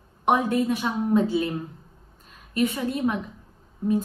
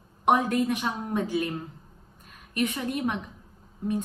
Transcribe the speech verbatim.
all day na siyang madilim. Usually, mag